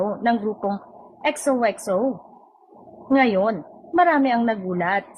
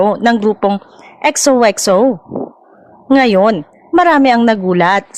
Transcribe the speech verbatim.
ng grupong X O X O. Ngayon, marami ang nagulat